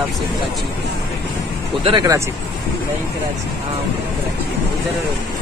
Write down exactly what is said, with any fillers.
आपसे कराची। उधर है कराची? नहीं कराची, हाँ उधर कराची, उधर